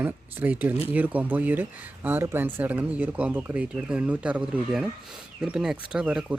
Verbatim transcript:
Rate വരുന്നത്. ഈ ഒരു കോംബോ ഈ ഒരു ആറ് പ്ലാന്റ്സ് അടങ്ങുന്ന ഈ ഒരു കോംബോക്ക് റേറ്റ് വരുന്നത് എണ്ണൂറ്റി അറുപത് രൂപയാണ്. ഇതിൽ പിന്നെ എക്സ്ട്രാ വേറെ